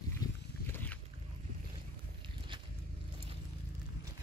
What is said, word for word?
(no speech)